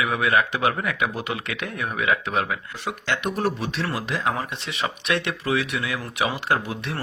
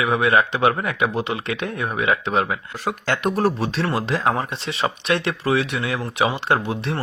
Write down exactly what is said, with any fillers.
এভাবে রাখতে পারবেন, একটা বোতল কেটে এভাবে রাখতে পারবেন। দর্শক, এতগুলো বুদ্ধির মধ্যে আমার কাছে সবচাইতে প্রয়োজনীয় এবং চমৎকার বুদ্ধি